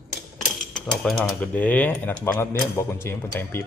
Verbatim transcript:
Kalau kalian gede, enak banget nih, bawa kuncinya pun tempip.